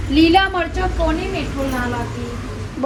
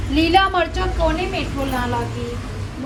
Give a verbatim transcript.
લીલા મરચા કોને મીઠું ના લાગે?